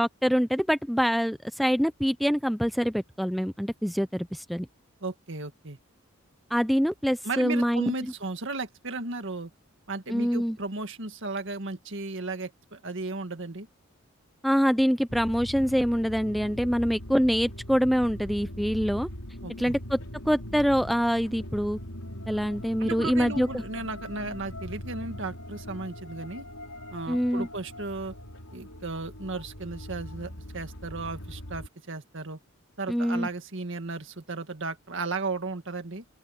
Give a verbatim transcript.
Doctor ఉంటది. But బ సైడ్‌న పీటీ అని కంపల్సరీ పెట్టుకోవాలి మేము. అంటే ఫిజియోథెరపిస్ట్ అని. ఓకే. ఓకే. అదీను ప్లస్ మరి మీరు మా ఇంటి తొమ్మిది సంవత్సరాలు ఎక్స్‌పీర్ అంటున్నారు. అంటే మీకు హ్మ్. ప్రమోషన్స్ అలాగా మంచి ఇలాగ ఎక్స్‌పీ అది ఏమి ఉండదండి? ఆహా! దీనికి ప్రమోషన్స్ ఏముండదండి. అంటే మనం ఎక్కువ నేర్చుకోవడమే ఉంటది ఈ ఫీల్డ్‌లో. ఓకే. ఎట్లంటే కొత్త కొత్త రో ఆహ్, ఇది ఇప్పుడు ఎలా అంటే అంటే మీరు ఇప్పుడు ఈ నేను మధ్య ఒక ఇప్పుడు నేను నాకు నా నాకు తెలీదు గానీ డాక్టర్‌కి సంబంధించింది గానీ ఆహ్, హ్మ్. ఇప్పుడు ఫస్టు ఇక నర్స్ కింద చేస్తా చేస్తారు. ఆఫీస్ స్టాఫ్‌కి చేస్తారు. తర్వాత హ్మ్. అలాగే సీనియర్ నర్సు, తర్వాత డాక్టర్ అలాగ అవ్వడం ఉంటదండి?